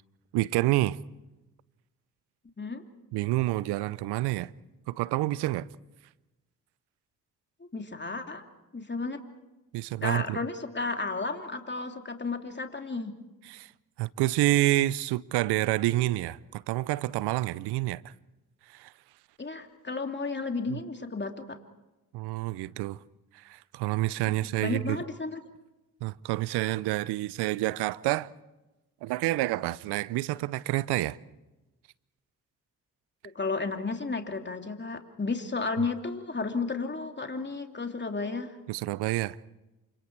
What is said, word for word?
Weekend nih, Hmm? bingung mau jalan kemana ya? Ke kotamu bisa nggak? Bisa, bisa banget. Bisa Kak banget ya. Roni suka alam atau suka tempat wisata nih? Aku sih suka daerah dingin ya. Kotamu kan kota Malang ya, dingin ya? Iya, kalau mau yang lebih dingin bisa ke Batu, Kak. Oh gitu. Kalau misalnya saya Banyak jujur, banget di sana. nah, kalau misalnya dari saya Jakarta, enaknya naik apa? Naik bis atau naik kereta ya? Kalau enaknya sih naik kereta aja, Kak. Bis soalnya itu harus muter dulu, Kak Roni, ke Surabaya. Ke Surabaya.